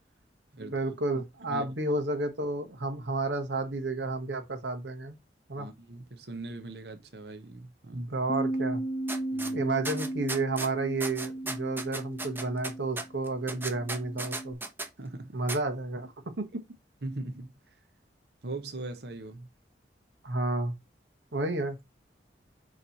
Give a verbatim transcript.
फिर तो बिल्कुल। आप सुनने भी हो सके तो हम हमारा साथ दीजिएगा, हम भी आपका साथ देंगे, है ना। हाँ, फिर सुनने भी मिलेगा अच्छा भाई। हाँ। तो और क्या। हम्म। इमेजिन कीजिए हमारा ये, जो अगर हम कुछ बनाए तो उसको अगर ग्रैमी मिला हो तो मजा आ जाएगा। होप सो ऐसा ही हो। हाँ, वही है।